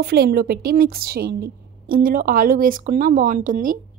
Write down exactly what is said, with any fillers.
ఫ్లేమ్లో పెట్టి మిక్స్ చేయండి. ఇందులో ఆలు వేసుకున్నా బాగుంటుంది.